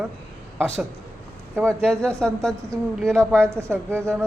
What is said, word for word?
असत. तेव्हा ज्या ज्या संतांची तुम्ही लीला पाहायचं सगळेजण